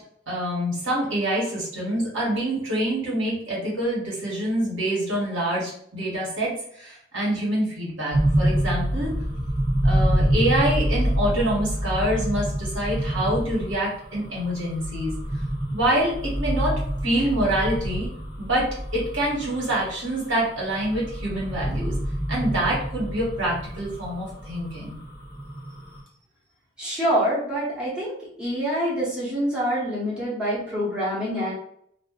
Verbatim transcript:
Um, some A I systems are being trained to make ethical decisions based on large data sets and human feedback. For example, uh, A I in autonomous cars must decide how to react in emergencies. While it may not feel morality, but it can choose actions that align with human values, and that could be a practical form of thinking. Sure, but I think A I decisions are limited by programming and